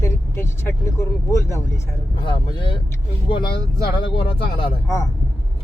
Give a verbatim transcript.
तरी त्याची छाटणी करून गोल दावली सारं. हा म्हणजे गोला झाडाला गोला चांगला आलाय. हा